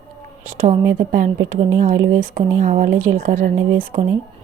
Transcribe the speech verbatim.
stove మీద pan పెట్టుకొని oil వేసుకొని ఆవాలు జీలకర్ర అన్నీ వేసుకొని